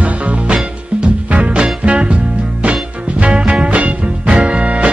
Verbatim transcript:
(no speech)